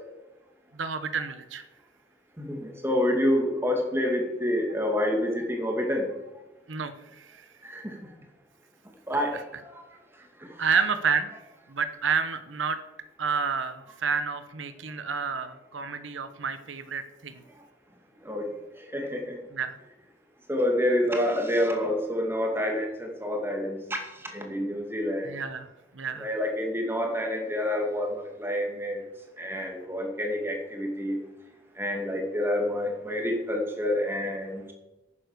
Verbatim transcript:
The Hobbiton village. So, would you cosplay with the uh, while visiting Hobbiton? No, Why? I am a fan, but I am not a fan of making a comedy of my favorite thing. Okay. Yeah. So there is a, there are also North Islands and South Islands in the New Zealand. Yeah, yeah, Where, like in the North Island, there are warmer climates and volcanic activity, and like there are my, marine culture and